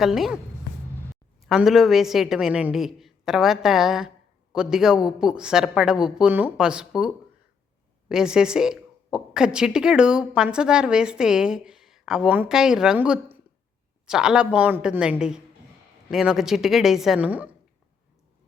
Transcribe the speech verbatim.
ముక్కల్ని అందులో వేసేయటమేనండి. తర్వాత కొద్దిగా ఉప్పు, సరిపడ ఉప్పును పసుపు వేసేసి ఒక్క చిటికెడు పంచదార వేస్తే ఆ వంకాయ రంగు చాలా బాగుంటుందండి. నేను ఒక చిటికెడు వేసాను.